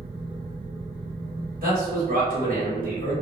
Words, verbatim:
Thus was brought to an end the